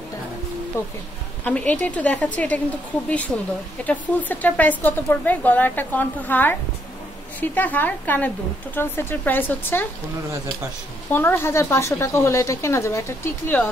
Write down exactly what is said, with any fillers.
ওকে, আমি এটা একটু দেখাচ্ছি, এটা কিন্তু খুবই সুন্দর। এটা ফুল সেটটার প্রাইস কত পড়বে? গলার একটা কণ্ঠহার, সীতাহার, কানের দুল, টোটাল সেটের প্রাইস হচ্ছে পনেরো হাজার পাঁচশো পনেরো হাজার পাঁচশো টাকা হলে এটা কেনা যাবে। একটা টিকলি